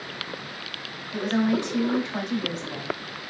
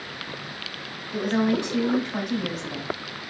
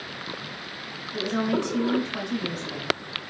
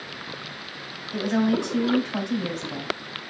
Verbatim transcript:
It was only two twenty years ago.